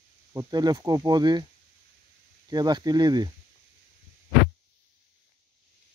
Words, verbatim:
ποτέ λευκό πόδι και δαχτυλίδι.